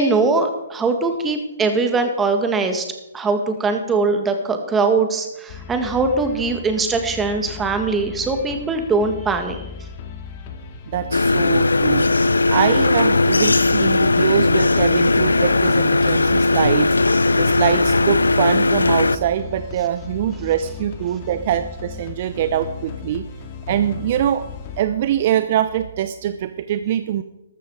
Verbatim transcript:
know how to keep everyone organized, how to control the c- crowds, and how to give instructions family so people don't panic. That's so true. I have even seen videos where cabin crew practice emergency slides. The slides look fun from outside, but they are huge rescue tools that helps passenger get out quickly. And you know, every aircraft is tested repeatedly to